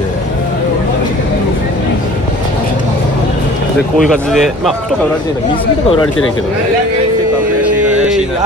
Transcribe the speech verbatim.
でこういう感じで、まあ服とか売られてるんだけど、水着とか売られてるんやけどね。